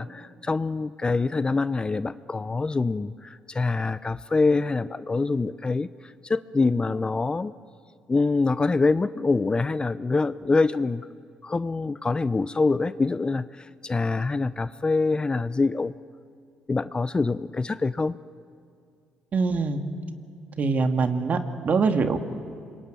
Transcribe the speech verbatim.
Trong cái thời gian ban ngày thì bạn có dùng trà, cà phê hay là bạn có dùng những cái chất gì mà nó, ừm, nó có thể gây mất ngủ này, hay là g gây cho mình không có thể ngủ sâu được ấy, ví dụ như là trà hay là cà phê hay là rượu, thì bạn có sử dụng cái chất đấy không? Ừm, thì, à, mình á, đối với rượu